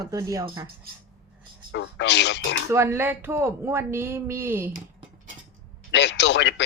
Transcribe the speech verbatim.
ตัวเดียวค่ะถูกต้องครับผมส่วนเลขทูปงวดนี้มีเลขทูปก็จะเป็น